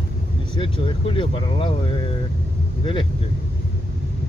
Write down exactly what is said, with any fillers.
dieciocho de julio para el lado de, del este.